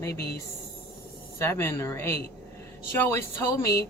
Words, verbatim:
maybe seven or eight, she always told me